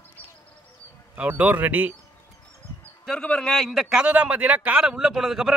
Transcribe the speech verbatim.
அவர் door ready. பாருங்க இந்த கதை தான் பார்த்தீங்கன்னா காடை உள்ளே போனதுக்கப்புறம்